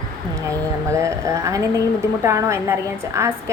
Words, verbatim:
നമ്മൾ അങ്ങനെ എന്തെങ്കിലും ബുദ്ധിമുട്ടാണോ എന്നറിയാൻ ആ